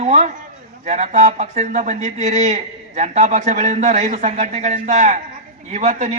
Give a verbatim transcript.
ನೀವು ಜನತಾ ಪಕ್ಷದಿಂದ ಬಂದಿದ್ದೀರಿ. ಜನತಾ ಪಕ್ಷ ಬೆಳೆದಿಂದ ರೈತ ಸಂಘಟನೆಗಳಿಂದ ಇವತ್ತು